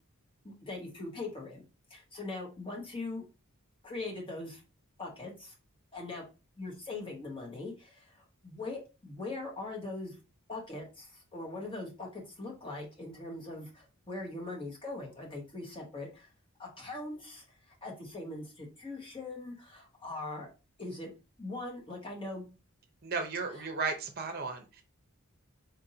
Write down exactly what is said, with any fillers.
that you threw paper in. So now, once you created those buckets, and now you're saving the money, where, where are those buckets, or what do those buckets look like in terms of where your money's going? Are they three separate accounts at the same institution? Or is it one? Like I know. No, you're you're right, spot on.